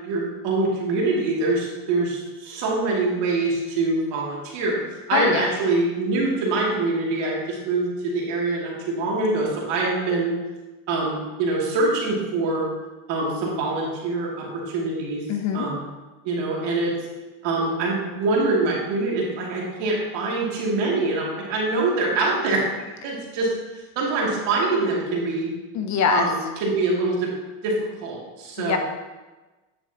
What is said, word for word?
your own community, there's there's so many ways to volunteer. I Oh, am yeah. actually new to my community. I just moved to the area not too long ago, so I have been, um, you know, searching for um, some volunteer opportunities. Mhm. Um, you know, and it's um, I'm wondering my community. It's like I can't find too many, and I'm like I know they're out there. It's just sometimes finding them can be um, Yes. can be a little dif- difficult. Yep. So